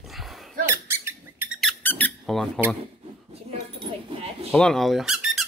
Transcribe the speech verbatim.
Hold on, hold on. Hold on, Alia.